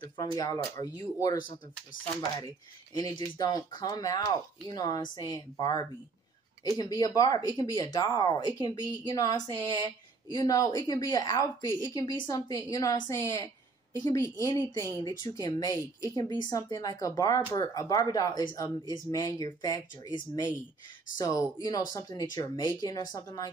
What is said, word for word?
something from y'all, or, or you order something for somebody and it just don't come out, you know what I'm saying, Barbie. It can be a Barbie. It can be a doll. It can be, you know what I'm saying, you know, it can be an outfit. It can be something, you know what I'm saying. It can be anything that you can make. It can be something like a barber. A Barbie doll is um is manufactured, is made. So, you know, something that you're making or something like